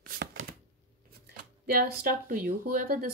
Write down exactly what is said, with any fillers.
They are stuck to you. Whoever this